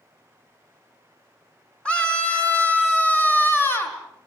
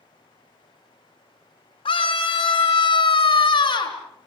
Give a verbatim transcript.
(no speech)